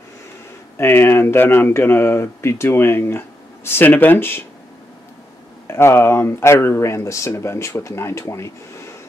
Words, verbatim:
And then I'm going to be doing Cinebench. Um, I reran the Cinebench with the nine twenty.